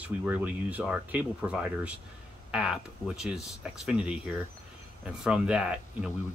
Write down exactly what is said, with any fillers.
we were able to use our cable provider's app, which is Xfinity here, and from that, you know, we would